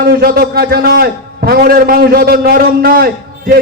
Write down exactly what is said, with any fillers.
মানুষ অত কাঁচা নয়, ভাঙড়ের মানুষ অত নরম নয়।